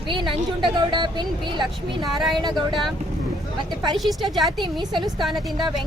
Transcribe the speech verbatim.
P Nanjundagowda pin P Lakshmi Narayana Gowda ಮತ್ತೆ ಪರಿಶಿಷ್ಟ ಜಾತಿ ಮೀಸಲು ಸ್ಥಾನದಿಂದ